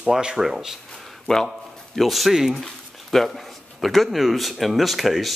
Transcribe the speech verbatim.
splash rails. Well, you'll see that the good news in this case